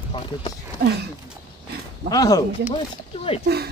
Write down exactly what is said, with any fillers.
Pockets. Oh, let's do it.